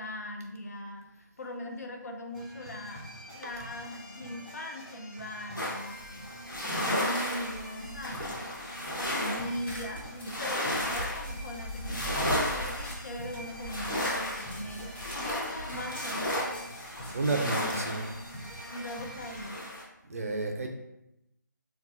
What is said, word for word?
Por lo menos yo recuerdo mucho la, la, mi infancia, mi barrio, mi familia, con la que se ve de una comunidad, más o menos. Una relación. ¿Y dónde está ahí? Eh,